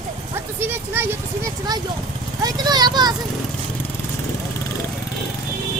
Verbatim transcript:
ਤੁਸੀਂ ਵਿੱਚ ਨਾ ਆਇਓ ਤੁਸੀਂ ਵਿੱਚ ਨਾ ਆਇਓ ਇਧਰੋਂ ਆ ਬਾਸ